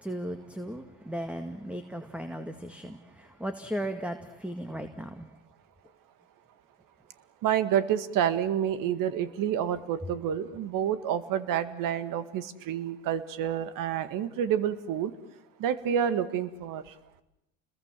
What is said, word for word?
to two, then make a final decision. What's your gut feeling right now? My gut is telling me either Italy or Portugal. Both offer that blend of history, culture, and incredible food that we are looking for.